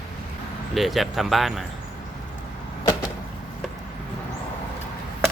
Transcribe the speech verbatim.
เหลือจะทำบ้านมา